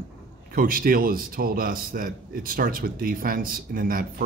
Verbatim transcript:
Coach Steele has told us that it starts with defense, and in that first